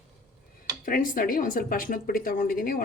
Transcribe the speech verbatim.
Friends ನೋಡಿ ಒಂದು ಸ್ವಲ್ಪ ಅರಿಶಿನದ ಪುಡಿ ತೊಗೊಂಡಿದ್ದೀನಿ.